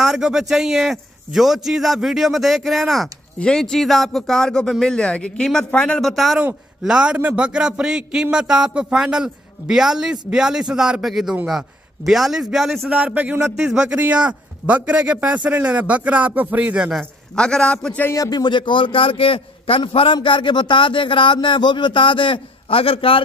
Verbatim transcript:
Cargo पे चाहिए, जो चीज आप वीडियो में देख रहे हैं ना, यही चीज आपको कार्गो पे मिल जाएगी। कीमत फाइनल बता रहा हूँ, लाड में बकरा फ्री, कीमत आपको फाइनल बयालीस बयालीस हजार रुपए की दूंगा। बयालीस बयालीस हजार रुपए की उनतीस बकरियां, बकरे के पैसे नहीं लेने, बकरा आपको फ्री देना है। अगर आपको चाहिए अभी मुझे कॉल करके कंफर्म करके बता दें, अगर आपने वो भी बता दें। अगर कार